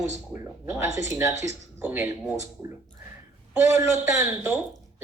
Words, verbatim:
músculo, ¿no? Hace sinapsis con el músculo. Por lo tanto,